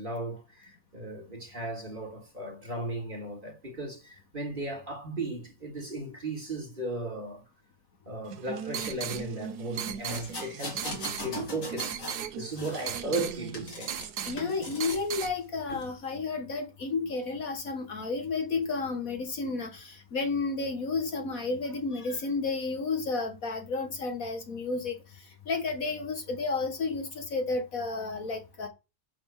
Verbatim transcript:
loud, uh, which has a lot of uh, drumming and all that. Because when they are upbeat, it, this increases the uh, blood pressure level in their body and it helps them to stay focused. This is what I heard people say. Yeah, even like uh, I heard that in Kerala, some Ayurvedic uh, medicine, uh, when they use some Ayurvedic medicine, they use uh, background sound as music. Like uh, they use, they also used to say that uh, like uh,